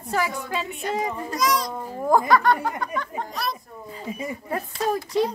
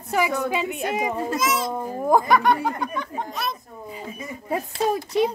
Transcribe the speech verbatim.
So expensive. Oh. That's so cheap.